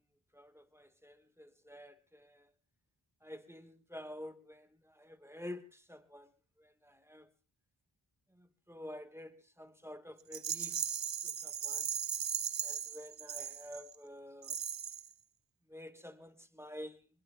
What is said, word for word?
proud of myself is that uh, I feel proud when I have helped someone, when I have uh, provided some sort of relief to someone, and when I have uh, made someone smile